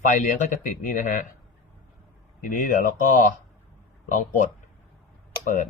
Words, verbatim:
ไฟเลี้ยงก็จะติดนี่นะฮะทีนี้เดี๋ยวเราก็ลองกดเปิด